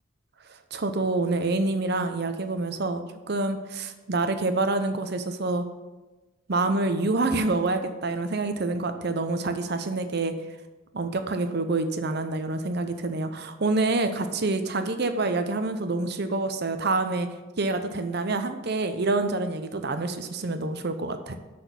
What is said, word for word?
저도 오늘 A님이랑 이야기해보면서 조금 나를 개발하는 것에 있어서 마음을 유하게 먹어야겠다 이런 생각이 드는 것 같아요. 너무 자기 자신에게 엄격하게 굴고 있진 않았나 이런 생각이 드네요. 오늘 같이 자기 개발 이야기하면서 너무 즐거웠어요. 다음에 기회가 또 된다면 함께 이런저런 얘기도 나눌 수 있었으면 너무 좋을 것 같아요.